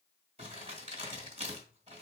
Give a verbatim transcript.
(no speech)